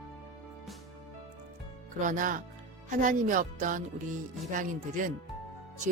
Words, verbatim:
그러나 하나님이 없던 우리 이방인들은